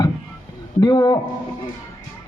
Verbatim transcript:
ನೀವು